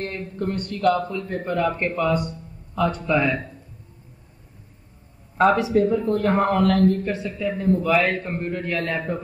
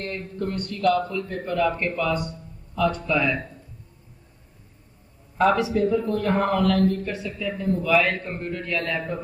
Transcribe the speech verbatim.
Chemistry का full paper आपके पास आ चुका है। आप इस पेपर को यहाँ ऑनलाइन रीड कर सकते हैं अपने मोबाइल, कंप्यूटर या लैपटॉप